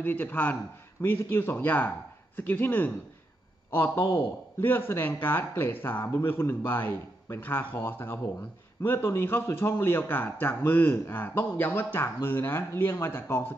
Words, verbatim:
ดี เจ็ดพัน มีสกิลสองอย่างสกิลที่หนึ่งออโต้เลือกแสดงการ์ดเกรดสามบนมือคุณหนึ่งใบเป็นค่าคอสนะครับผมเมื่อตัวนี้เข้าสู่ช่องเรียวการ์ดจากมืออ่าต้องย้ำว่าจากมือนะเรียงมาจากกองส